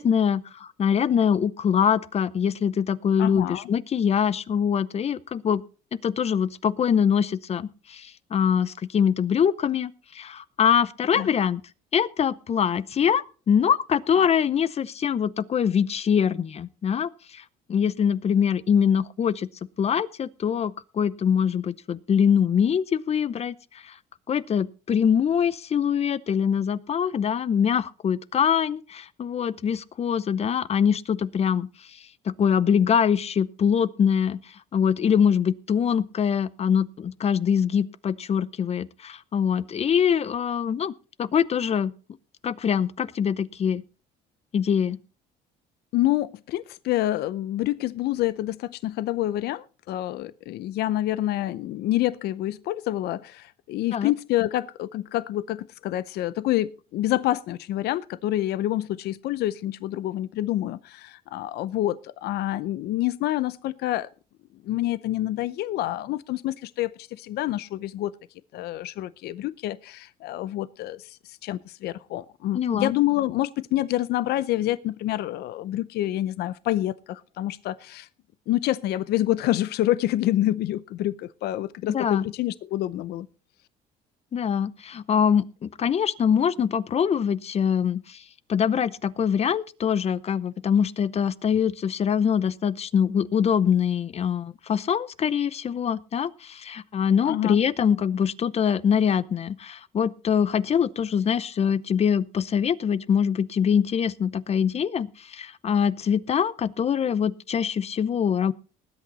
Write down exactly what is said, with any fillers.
ная нарядная укладка, если ты такое любишь, Ага. макияж, вот. И как бы это тоже вот спокойно носится, а, с какими-то брюками. А второй Да. вариант- это платье, но которое не совсем вот такое вечернее, да. Если, например, именно хочется платья, то какой-то, может быть, вот длину миди выбрать, какой-то прямой силуэт или на запах, да, мягкую ткань, вот, вискоза, да, а не что-то прям такое облегающее, плотное, вот, или, может быть, тонкое, оно т каждый изгиб подчеркивает, вот. И, а, ну, такой тоже, как вариант. Как тебе такие идеи? Ну, в принципе, э, брюки с блузой- это достаточно ходовой вариант. Э, я, наверное, нередко его использовала. И, в Так. принципе, как как как бы, как это сказать, э, такой безопасный очень вариант, который я в любом случае использую, если ничего другого не придумаю. А, вот. А, н не знаю, насколько мне это не надоело. Ну, в том смысле, что я почти всегда ношу весь год какие-то широкие брюки, э, вот, э, с с чем-то сверху. М, я Поняла. думала, может быть, мне для разнообразия взять, например, э, брюки, я не знаю, в пайетках, потому что, ну, честно, я вот весь год хожу в широких длинных брюк брюках по вот как раз по той Да. причине, чтобы удобно было. Да, ам, конечно, можно попробовать, эм, подобрать такой вариант тоже, как бы, потому что это остается всё равно достаточно у удобный, а, фасон, скорее всего, да, а, но при Ага. этом как бы что-то нарядное. Вот, э, хотела тоже, знаешь, э, тебе посоветовать, может быть, тебе интересна такая идея. А, цвета, которые вот чаще всего ра